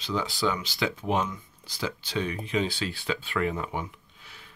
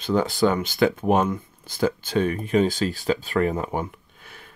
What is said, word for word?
So that's um, step one, step two. You can only see step three on that one.